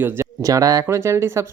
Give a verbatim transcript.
যারা এখনো চ্যানেলটি সাবস্ক্রাইব